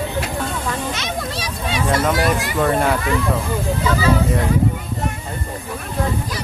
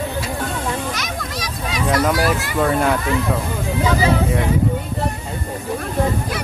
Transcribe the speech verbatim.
Yan, na may explore natin to, itong area.